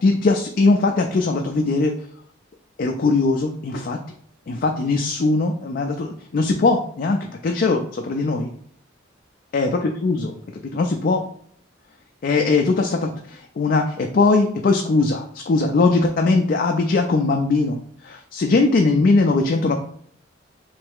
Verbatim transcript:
Ti, ti io infatti anche io sono andato a vedere, ero curioso, infatti, infatti nessuno mi ha dato, non si può neanche, perché il cielo sopra di noi è proprio chiuso, hai capito? Non si può. È, è tutta stata una... E poi, e poi scusa, scusa, logicamente A B G A con bambino. Se gente nel millenovecentonovanta